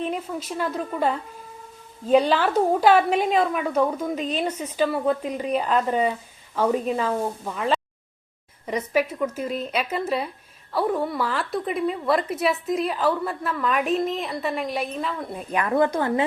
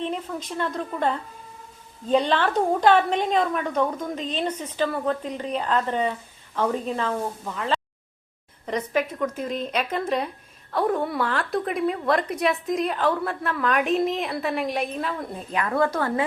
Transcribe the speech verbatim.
ಏನೇ ಫಂಕ್ಷನ್ ಆದರೂ ಕೂಡ ಎಲ್ಲಾರ್ದು ಊಟ ಆದ್ಮೇಲೆ ಅವ್ರು ಮಾಡೋದು. ಅವ್ರದ್ದೊಂದು ಏನು ಸಿಸ್ಟಮ್ ಗೊತ್ತಿಲ್ರಿ. ಆದ್ರೆ ಅವರಿಗೆ ನಾವು ಬಹಳ ರೆಸ್ಪೆಕ್ಟ್ ಕೊಡ್ತೀವ್ರಿ. ಯಾಕಂದ್ರೆ ಅವರು ಮಾತು ಕಡಿಮೆ, ವರ್ಕ್ ಜಾಸ್ತಿ ರೀ. ಅವ್ರು ಮತ್ತು ನಾ ಮಾಡೀನಿ ಅಂತ ಅನ್ನಂಗಿಲ್ಲ. ಈಗ ನಾವು ಯಾರು ಅಥವಾ ಅನ್ನ